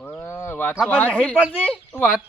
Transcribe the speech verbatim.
ખબર નહીં પછી વાત